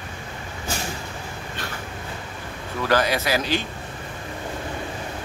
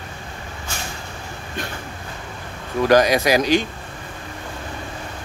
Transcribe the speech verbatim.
Sudah S N I.